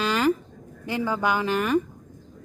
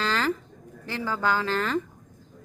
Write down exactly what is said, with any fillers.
เล่นเบาๆนะ